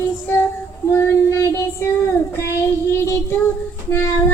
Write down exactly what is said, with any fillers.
ಮುನ್ನಡೆಸು ಕೈ ಹಿಡಿದು ನಾವು